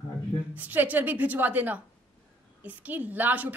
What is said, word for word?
stretcher भी भिजवा देना, इसकी लाश उठा